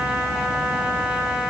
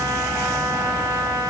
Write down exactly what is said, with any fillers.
(no speech)